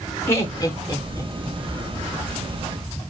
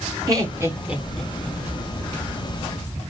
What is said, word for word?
(no speech)